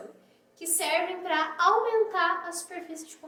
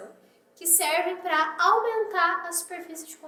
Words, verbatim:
que servem para aumentar a superfície de